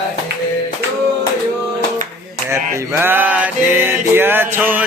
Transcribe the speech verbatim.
Happy birthday, dear Cho.